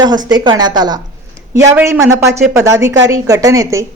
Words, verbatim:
हस्ते करण्यात आला। यावेळी मनपाचे पदाधिकारी, गटनेते